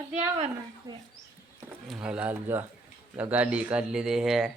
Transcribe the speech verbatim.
હાલ હાલ જો ગાડી કાઢી લીધી હે